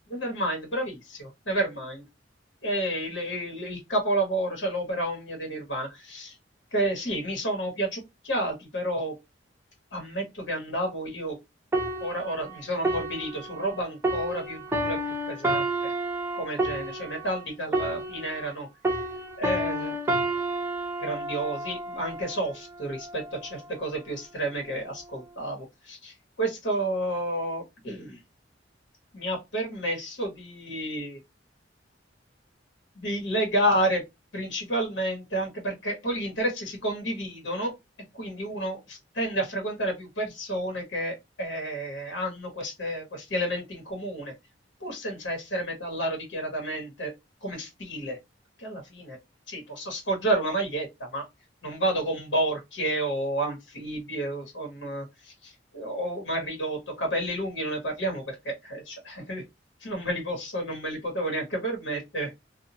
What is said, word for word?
Nevermind, bravissimo, Nevermind. È il, il- il capolavoro, cioè l'opera omnia dei Nirvana. Che sì, mi sono piaciucchiati, però ammetto che andavo io, ora, ora mi sono ammorbidito su roba ancora più dura e più pesante come genere. Cioè, i Metallica alla fine erano eh, grandiosi, anche soft rispetto a certe cose più estreme che ascoltavo. Questo mi ha permesso di, di legare principalmente, anche perché poi gli interessi si condividono e quindi uno tende a frequentare più persone che eh, hanno queste- questi elementi in comune, pur senza essere metallaro dichiaratamente come stile, perché alla fine sì, posso sfoggiare una maglietta, ma non vado con borchie o anfibie o, son- o mal ridotto, capelli lunghi non ne parliamo perché eh, cioè, non me li posso, non me li potevo neanche permettere.